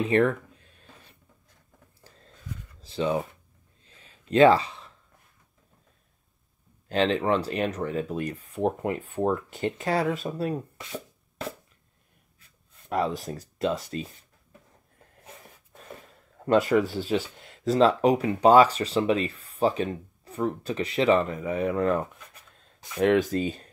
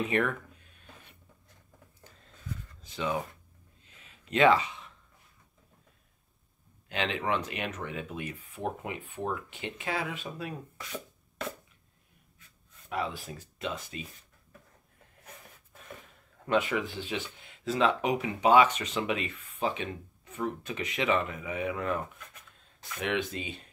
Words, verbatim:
here. So, yeah. And it runs Android, I believe. four point four KitKat or something. Wow, this thing's dusty. I'm not sure this is just... This is not open box or somebody fucking fruit took a shit on it. I don't know. There's the